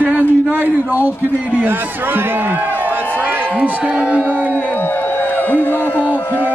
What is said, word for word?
stand united, all Canadians. That's right. Today. That's right. We stand united. We love all Canadians.